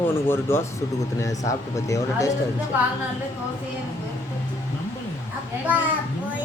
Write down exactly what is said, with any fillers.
உனக்கு ஒரு தோசை சுட்டு கொடுத்தேன், சாப்பிட்டு பார்த்து எவ்வளோ டேஸ்ட்டாக இருந்துச்சு.